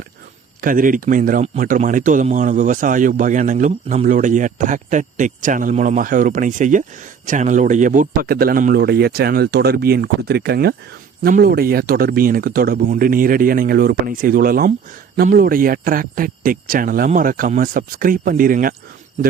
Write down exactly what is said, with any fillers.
கதிரடிக்கும் இயந்திரம் மற்றும் அனைத்து விதமான விவசாய உபகரணங்களும் நம்மளுடைய டிராக்டர் டெக் சேனல் மூலமாக விற்பனை செய்ய சேனலுடைய போட் பக்கத்தில் நம்மளுடைய சேனல் தொடர்பு எண் கொடுத்துருக்காங்க. நம்மளுடைய தொடர்பு எனக்கு தொடர்பு கொண்டு நேரடியாக நீங்கள் விற்பனை செய்து கொள்ளலாம். நம்மளுடைய டிராக்டர் டெக் சேனலை மறக்காமல் சப்ஸ்கிரைப் பண்ணிடுங்க. இந்த